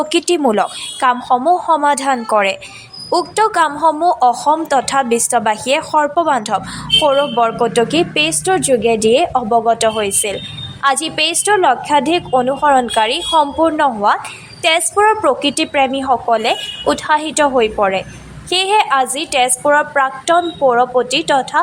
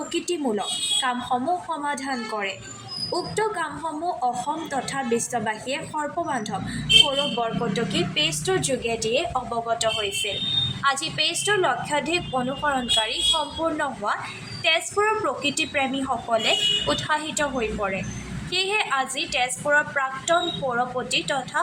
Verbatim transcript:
প্ৰকৃতিমূলক কামসমূহ সমাধান কৰে। উক্ত কামসমূহ অসম তথা বিশ্ববাসীয়ে সৰ্পবান্ধৱ সৌৰভ বৰকটকী পেজটোৰ যোগেদিয়ে অৱগত হৈছিল। আজি পেজটোৰ লক্ষাধিক অনুসৰণকাৰী সম্পূৰ্ণ হোৱা তেজপুৰৰ প্ৰকৃতিপ্ৰেমীসকলে উৎসাহিত হৈ পৰে। সেয়েহে আজি তেজপুৰৰ প্ৰাক্তন পৌৰপতি তথা